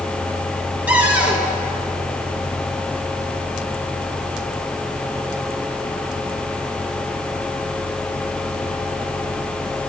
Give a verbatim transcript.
(no speech)